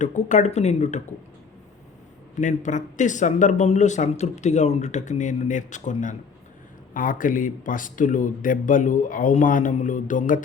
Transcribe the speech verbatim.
ఉండుటకు, కడుపు నిండుటకు. నేను ప్రతి సందర్భంలో సంతృప్తిగా ఉండుటకు నేను నేర్చుకున్నాను. ఆకలి, పస్తులు, దెబ్బలు, అవమానములు, దొంగ